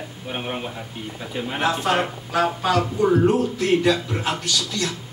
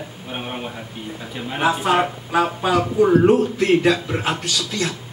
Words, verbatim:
orang-orang Wahabi. Bagaimana lafal, kita lafal kullu tidak berarti setiap.